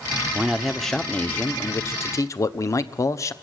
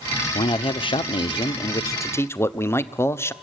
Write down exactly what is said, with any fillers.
Why not have a shop name, Jim, in which to teach what we might call shop